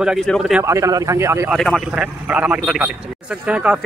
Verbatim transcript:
हो जाएगी, इसलिए रोक देते हैं। आगे का नज़ारा दिखाएंगे, आगे आधे का मार्केट उधर है और आधा मार्केट उधर दिखाते हैं। देख सकते हैं काफी